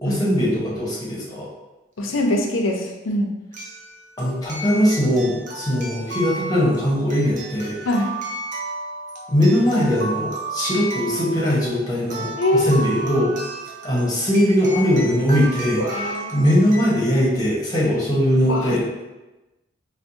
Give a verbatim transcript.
おせんべいとかどう好きですか？おせんべい好きです。うん。あの、高山市の、その、日が高いの観光エリアって、はい。目の前であの、白く薄っぺらい状態のおせんべいを、あの、炭火の網の上に置いて、目の前で焼いて、最後お醤油を乗って